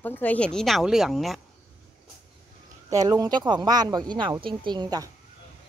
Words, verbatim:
เพิ่งเคยเห็นอีเหนาเหลืองเนี่ยแต่ลุงเจ้าของบ้านบอกอีเหนาจริงๆจ้ะ